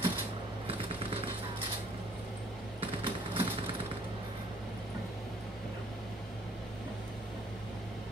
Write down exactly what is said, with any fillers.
(no speech)